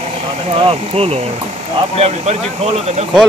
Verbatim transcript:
आप खोलो, आप अपनी पर्ची खोलो तो खोलो।